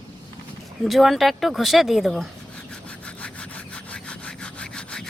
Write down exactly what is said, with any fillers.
জোয়ানটা একটু ঘষে দিয়ে দেবো।